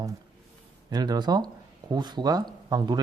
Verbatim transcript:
예를 들어서 고수가 막 노래